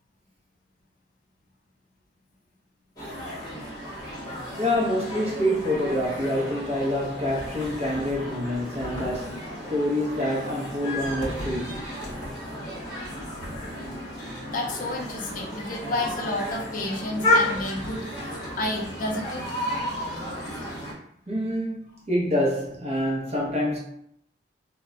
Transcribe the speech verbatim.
Yeah, mostly street photography. I think I love capturing candid moments and the stories that unfold on the street. That's so interesting. It requires a lot of patience and a good eye, doesn't it? Hmm, it does, and sometimes